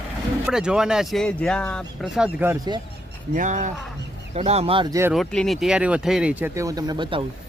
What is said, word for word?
આપણે જોવાના છે જ્યાં પ્રસાદ ઘર છે, ત્યાં તડામાર જે રોટલીની તૈયારીઓ થઈ રહી છે તે હું તમને બતાવું.